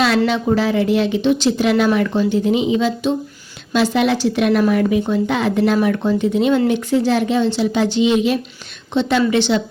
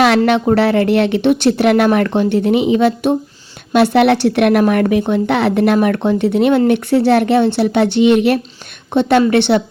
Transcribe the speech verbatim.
ಅನ್ನ ಕೂಡ ರೆಡಿಯಾಗಿತ್ತು. ಚಿತ್ರಾನ್ನ ಮಾಡ್ಕೊತಿದ್ದೀನಿ. ಇವತ್ತು ಮಸಾಲ ಚಿತ್ರಾನ್ನ ಮಾಡಬೇಕು ಅಂತ ಅದನ್ನು ಮಾಡ್ಕೊತಿದ್ದೀನಿ. ಒಂದು ಮಿಕ್ಸಿ ಜಾರ್ಗೆ ಒಂದು ಸ್ವಲ್ಪ ಜೀರಿಗೆ, ಕೊತ್ತಂಬರಿ ಸೊಪ್ಪು